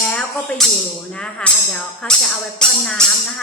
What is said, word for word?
แล้วก็ไปอยู่นะคะเดี๋ยวเขาจะเอาไว้ป้อนน้ำนะคะ